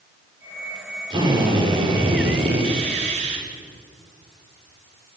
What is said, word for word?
(no speech)